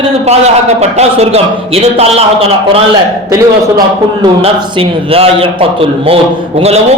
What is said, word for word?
பாதுகாக்கப்பட்ட சொர்க்கம். இதைத்தான் அல்லாஹ் தஆலா குர்ஆன்ல தெளிவா சொல்றான், குல்லு நஃப்ஸின் ஸாயிகத்துல் மௌத். உங்களை